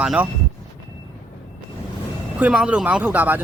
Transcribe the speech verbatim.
Ano? ခွေးမောင်းသလိုမောင်းထုတ်တာပါ